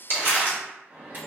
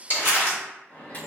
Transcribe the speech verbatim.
(no speech)